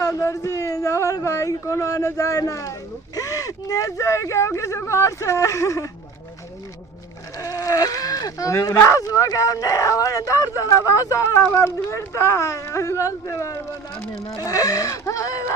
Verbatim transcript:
আমার ভাই কোনো আনে যায় না, নিশ্চয়ই কেউ কিছু করছে। আমার ধরছে না, বাঁচাও আমার, আমি বাঁচতে পারবো না।